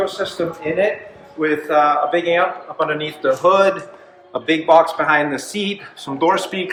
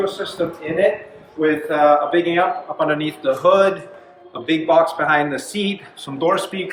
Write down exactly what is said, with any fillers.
System in it with uh, a big amp up underneath the hood, a big box behind the seat, some door speakers.